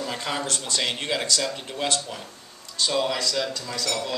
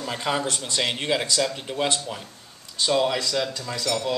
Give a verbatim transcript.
My congressman saying, you got accepted to West Point. So I said to myself, oh,